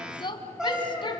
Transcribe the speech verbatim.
So, Mister